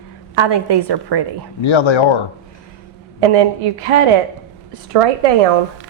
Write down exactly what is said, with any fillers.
I think these are pretty. Yeah, they are. And then you cut it straight down